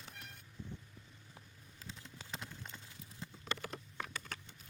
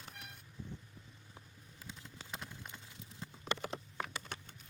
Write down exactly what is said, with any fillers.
(no speech)